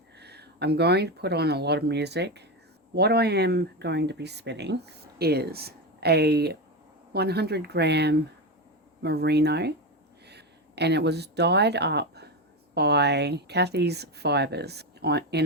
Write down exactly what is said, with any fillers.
I'm going to put on a lot of music. What I am going to be spinning is a one hundred gram merino, and it was dyed up by Kathy's Fibers on, in